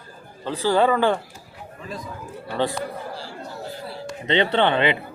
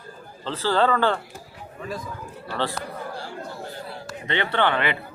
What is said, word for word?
కలుస్తుందా రెండో రెండో ఎంత చెప్తున్నావు రేట్?